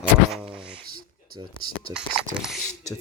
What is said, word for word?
아 진짜 진짜 진짜 진짜